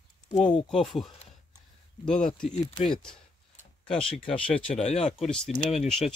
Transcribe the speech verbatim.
u ovu kofu dodati i pet kašika šećera. Ja koristim mljeveni šećer.